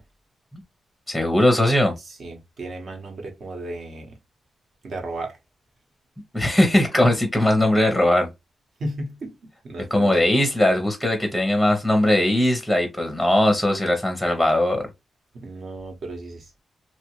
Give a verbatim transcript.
¿Seguro, socio? Sí, tiene más nombre como de, de robar. ¿Cómo así que más nombre de robar? No Es como sé. de islas, búsqueda que tenga más nombre de isla y pues no, socio, era San Salvador. No, pero sí, sí.